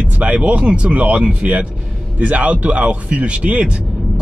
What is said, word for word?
zwei Wochen zum Laden fährt, das Auto auch viel steht,